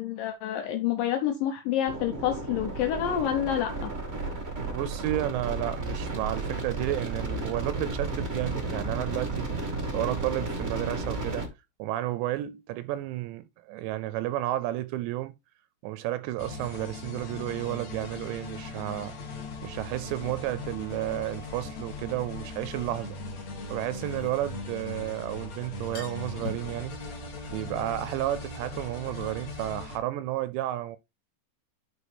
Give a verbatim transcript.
ال الموبايلات مسموح بيها في الفصل وكده والّا لأ؟ بُصّي، أنا لأ، مش مع الفكرة دي، لإن الموبايلات بتشتِّت جامد، يعني أنا دلوقتي لو أنا طالب في المدرسة وكده ومعايا الموبايل تقريبًا يعني غالبًا هاقعد عليه طول اليوم ومش هاركّز أصلًا المدرسين دول بيقولوا إيه ولا بيعملوا إيه، مش ه مش هاحس بمتعة ال الفصل وكده ومش هاعيش اللحظة، فباحس إن الولد أو البنت وهي وهُم صغيرين يعني بيبقى أحلى وقت في حياتهم وهُم صغيرين، فحرام إن هو يضيع على